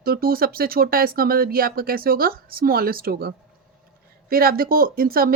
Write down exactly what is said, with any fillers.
तो टू सबसे छोटा है, इसका मतलब ये आपका कैसे होगा, स्मॉलेस्ट होगा। फिर आप देखो इन सब में